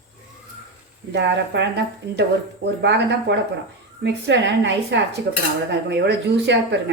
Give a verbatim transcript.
இந்த அரை பழம் தான், இந்த ஒரு ஒரு பாகம் தான் போட போகிறோம். மிக்ஸில் நைஸாக அரைச்சிக்க போகிறோம். அவ்வளோதான். இப்போ எவ்வளோ ஜூஸியாக பாருங்க.